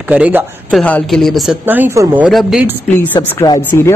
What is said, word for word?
करेगा। फिलहाल के लिए बस इतना ही। For more updates please subscribe serial.